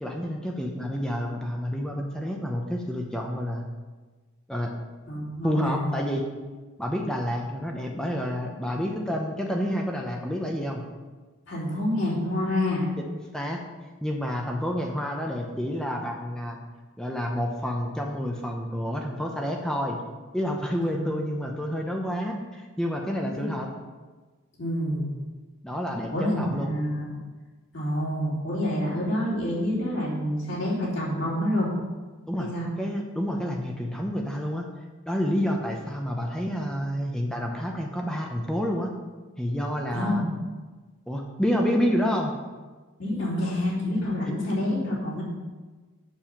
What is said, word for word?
Thì bản thân cái việc mà bây giờ mà bà mà đi qua bên Sa đéc là một cái sự lựa chọn, gọi là gọi là Ờ, phù hợp, OK. tại vì bà biết Đà Lạt là nó đẹp, bởi gọi là bà biết cái tên cái tên thứ hai của Đà Lạt bà biết là gì không? Thành phố ngàn hoa. Chính xác. Nhưng mà thành phố ngàn hoa nó đẹp chỉ là bằng à, gọi là một phần trong mười phần của thành phố Sa đéc thôi, ý là không phải quê tôi nhưng mà tôi hơi nói quá, nhưng mà cái này là sự thật, Ừm. đó là đẹp Ủa chấn động luôn. là ồ, ủa vậy là ở đó vậy dưới đó là Sa đéc là trồng bông đó luôn Đúng rồi, hay sao? cái đúng rồi, cái làng nghề truyền thống của người ta luôn á. Đó là lý do tại sao mà bà thấy à, hiện tại Đồng Tháp đang có ba thành phố luôn á, thì do là Không, ủa biết không, biết biết điều đó không? biết đâu nha, chỉ biết Đông Lãnh Sa đéc rồi còn